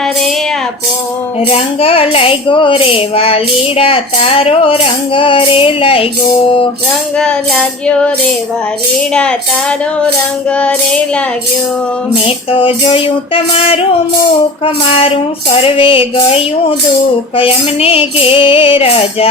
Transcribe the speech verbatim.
રે આપો રંગ લાગ્યો રે વાલીડા તારો રંગ રે લાગ્યો રંગ લાગ્યો રે વાલીડા તારો રંગ રે લાગ્યો મેં તો જોયું તમારું મુખ મારું સર્વે ગયું દુઃખ અમને ઘેર જા